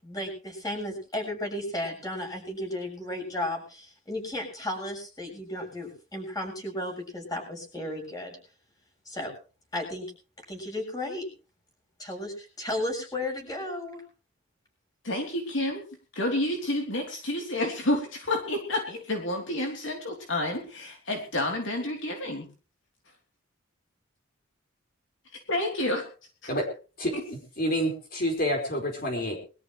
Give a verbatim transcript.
like the same as everybody said, Donna, I think you did a great job. And you can't tell us that you don't do impromptu well, because that was very good. So I think I think you did great. Tell us tell us where to go. Thank you, Kim. Go to YouTube next Tuesday, October twenty-ninth at one p m Central Time at Donna Bender Giving. Thank you. Oh, but you mean Tuesday, October twenty-eighth?